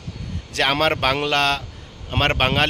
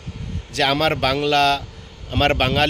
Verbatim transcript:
যে আমার বাংলা, আমার বাঙালি